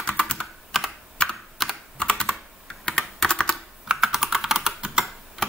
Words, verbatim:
(no speech)